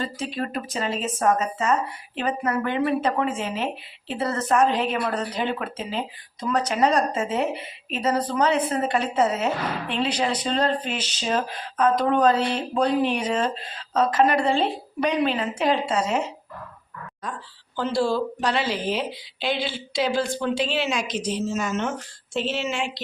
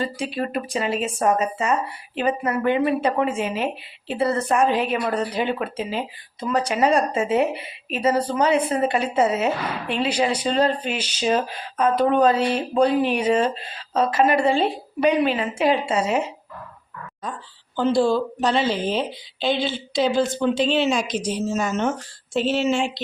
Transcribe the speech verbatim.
Ritwik YouTube ಚಾನಲ್ಗೆ ಸ್ವಾಗತ. ಇವತ್ತು ನಾನು ಬೆಳ್ಮೀನು ತಗೊಂಡಿದ್ದೇನೆ. ಇದರದ್ದು ಸಾರು ಹೇಗೆ ಮಾಡೋದು ಅಂತ ಹೇಳಿಕೊಡ್ತೇನೆ. ತುಂಬ ಚೆನ್ನಾಗಾಗ್ತದೆ. ಇದನ್ನು ಸುಮಾರು ಹೆಸರಿಂದ ಕಲಿತಾರೆ. ಇಂಗ್ಲೀಷಲ್ಲಿ ಸಿಲ್ವರ್ ಫಿಶ್, ತುಳುವಲ್ಲಿ ಬೊಲ್ನೀರು, ಕನ್ನಡದಲ್ಲಿ ಬೆಳ್ಮೀನು ಅಂತ ಹೇಳ್ತಾರೆ. ಒಂದು ಬರಲೆಗೆ ಎರಡು ಟೇಬಲ್ ಸ್ಪೂನ್ ತೆಂಗಿನೆಣ್ಣೆ ಹಾಕಿದ್ದೇನೆ. ನಾನು ತೆಂಗಿನೆಣ್ಣೆ ಹಾಕಿ